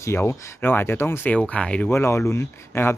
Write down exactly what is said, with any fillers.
เขียวเราอาจจะต้องเซลล์ขายหรือว่ารอลุ้นนะครับ